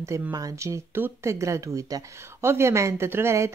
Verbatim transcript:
immagini, tutte gratuite. Ovviamente troverete